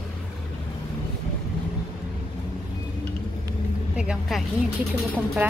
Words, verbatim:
Vou pegar um carrinho aqui que eu vou comprar